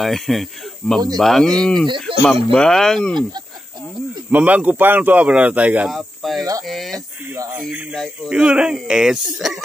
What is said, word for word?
Mambang, Mambang, Mambang Kupang tuh apa berarti kan? Apa es? Kurang es.